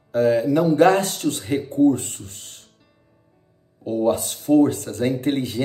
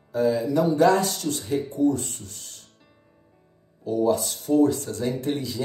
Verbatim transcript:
é, não gaste os recursos ou as forças, a inteligência